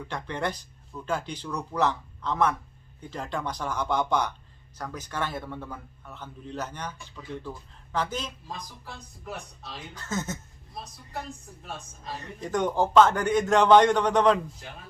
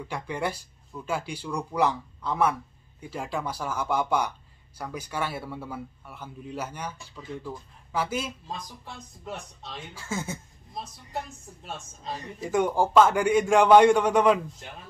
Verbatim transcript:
udah beres, udah disuruh pulang, aman, tidak ada masalah apa-apa sampai sekarang ya teman-teman. Alhamdulillahnya seperti itu. Nanti masukkan segelas air masukkan segelas air itu opak dari Indramayu teman-teman. Jangan